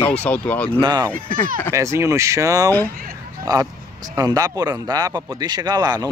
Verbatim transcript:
Tá o salto alto? Não. Né? Pezinho no chão, a, andar por andar para poder chegar lá. Não